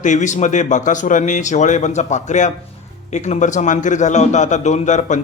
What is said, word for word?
तेवीसमध्ये बकासूर आणि शेवाळे बाबांचा पाखऱ्या एक नंबरचा मानकरी झाला होता. आता दोन हजार पंच